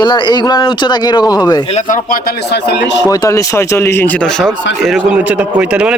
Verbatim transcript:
এলা এইগুলার উচ্চতা কি রকম হবে? এলা ধরো পঁয়তাল্লিশ ছয়চল্লিশ পঁয়তাল্লিশ ছয়চল্লিশ ইঞ্চি দর্শক, এরকম উচ্চতা পঁয়তাল্লিশ মানে